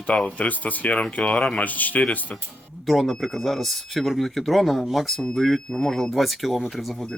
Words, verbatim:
Металу триста з хером кілограм, майже чотириста. Дрон, наприклад, зараз всі виробники дрона максимум дають, ну, може, двадцять кілометрів за годину.